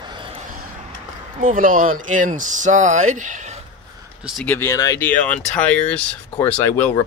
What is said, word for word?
Moving on inside, just to give you an idea on tires. Of course, I will